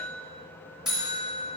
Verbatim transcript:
(no speech)